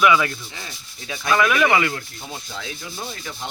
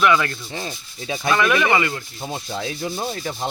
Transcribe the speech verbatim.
থাকে তো, হ্যাঁ এটা খাইলে ভালোই আর কি সমস্যা, এই জন্য এটা ভালো।